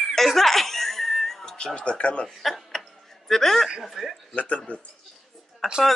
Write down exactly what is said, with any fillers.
Is that? It changed the color. Did it? Little bit. I can't